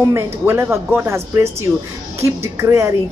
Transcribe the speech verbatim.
moment, wherever God has placed you, keep declaring,